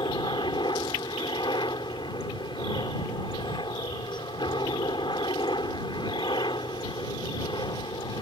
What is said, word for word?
(no speech)